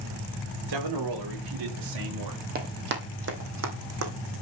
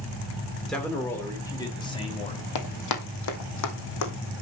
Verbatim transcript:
Devon Roller repeated the same order.